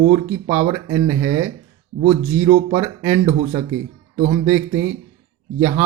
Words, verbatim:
Four की power N है वो जीरो पर एंड हो सके। तो हम देखते हैं यहाँ